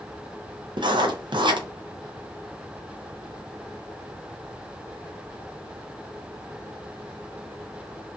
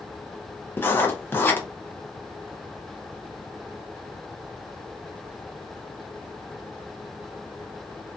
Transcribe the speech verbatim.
(no speech)